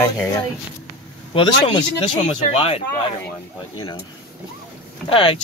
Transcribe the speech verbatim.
I hear you. Like, well, this one was this one was a wide, wider one, but you know. All right.